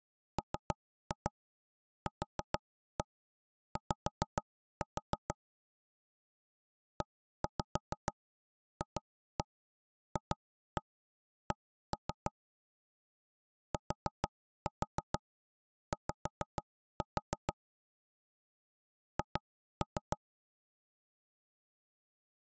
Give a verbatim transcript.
(no speech)